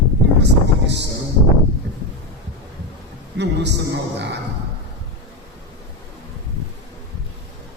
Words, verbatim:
não lança maldição, não lança maldade.